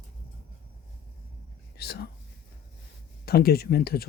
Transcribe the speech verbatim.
그래서 당겨주면 더 좋습니다.